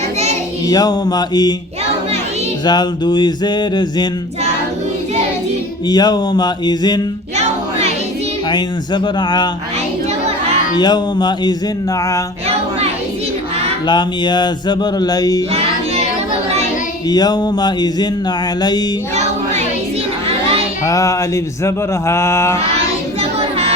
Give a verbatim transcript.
ইয়াউমাই জাল দুই জের জিন ইয়াউমাইজিন আইন জবর আ ইয়াউমাইজিন আ লাম ইয়া জবর লাই ইয়াউমাইজিন আলাই হা আলিফ জবর হা